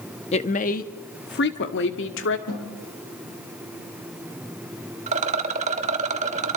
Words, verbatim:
It may frequently be tricky.